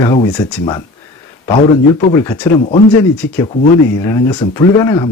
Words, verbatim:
하고 있었지만 바울은 율법을 그처럼 온전히 지켜 구원에 이르는 것은 불가능합니다.